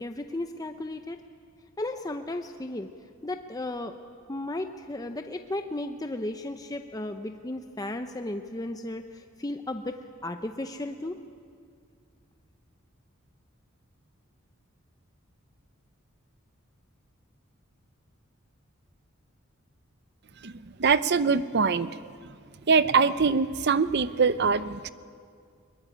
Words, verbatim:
everything is calculated, and I sometimes feel that uh, might uh, that it might make the relationship uh, between fans and influencer feel a bit artificial too. That's a good point. Yet I think some people are